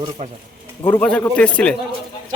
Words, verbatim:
গরু পাচার করতে এসেছিলে?